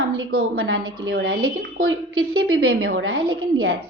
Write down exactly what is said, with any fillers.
family को मनाने के लिए हो रहा है, लेकिन कोई किसी भी वे में हो रहा है, लेकिन यस